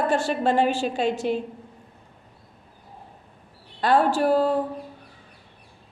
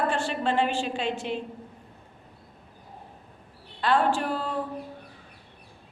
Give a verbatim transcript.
આકર્ષક બનાવી શકાય છે. આવજો.